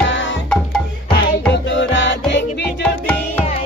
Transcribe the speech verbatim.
(no speech)